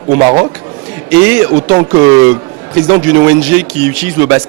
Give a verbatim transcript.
au Maroc. Et autant que président d'une O N G qui utilise le basket